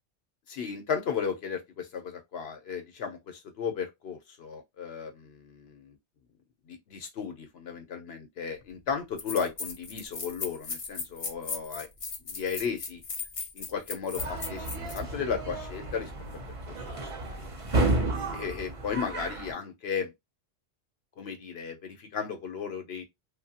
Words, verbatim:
Sì, intanto volevo chiederti questa cosa qua, ehm, diciamo questo tuo percorso, uhm, di di studi fondamentalmente, intanto tu lo hai condiviso con loro, nel senso hai li hai resi in qualche modo partecipi intanto della tua scelta rispetto al percorso di studi e e poi magari anche, come dire, verificando con loro dei